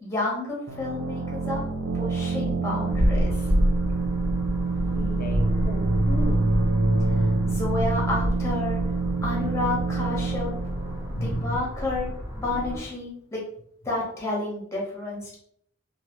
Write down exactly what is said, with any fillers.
Younger filmmakers are pushing boundaries. Like Zoya Akhtar, Anurag Kashyap, Diwakar Banerjee, like that telling difference.